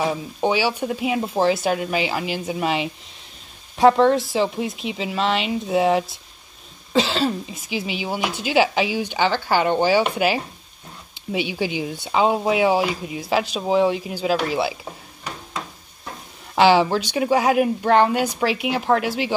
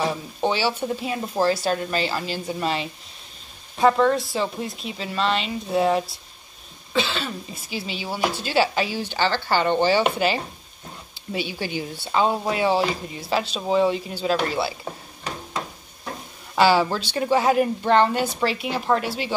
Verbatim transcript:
um, oil to the pan before I started my onions and my peppers, so please keep in mind that, excuse me, you will need to do that. I used avocado oil today, but you could use olive oil, you could use vegetable oil, you can use whatever you like. Um, we're just going to go ahead and brown this, breaking apart as we go.